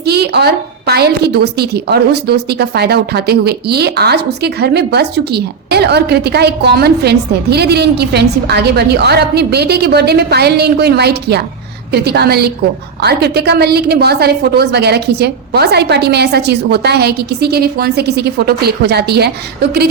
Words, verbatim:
की और पायल की दोस्ती थी और उस दोस्ती का फायदा उठाते हुए ये आज उसके घर में बस चुकी है। पायल और कृतिका एक कॉमन फ्रेंड्स थे। धीरे धीरे इनकी फ्रेंडशिप आगे बढ़ी और अपने बेटे के बर्थडे में पायल ने इनको इनवाइट किया, कृतिका मल्लिक को, और कृतिका मल्लिक ने बहुत सारे फोटोज वगैरह खींचे। बहुत सारी पार्टी में ऐसा चीज होता है कि किसी के भी फोन से किसी की फोटो क्लिक हो जाती है, तो